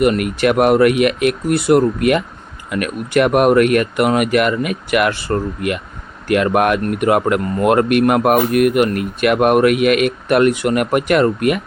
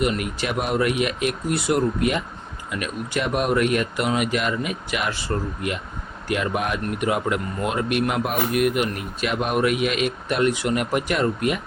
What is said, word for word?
તો નીચા ભાવ રહ્યા એકવીસો રૂપિયા અને ઊંચા ભાવ રહ્યા ત્રણ હજાર ને ચારસો રૂપિયા। ત્યારબાદ મિત્રો આપણે મોરબીમાં ભાવ જોઈએ તો નીચા ભાવ રહ્યા એકતાલીસો ને પચાસ રૂપિયા